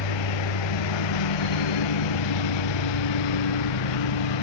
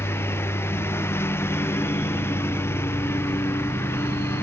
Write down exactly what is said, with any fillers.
(no speech)